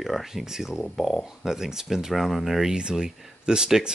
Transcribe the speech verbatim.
You can see the little ball. That thing spins around on there easily. This sticks